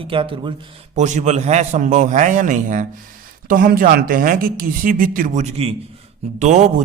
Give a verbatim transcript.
क्या त्रिभुज पॉसिबल है, संभव है या नहीं है। तो हम जानते हैं कि किसी भी त्रिभुज की दो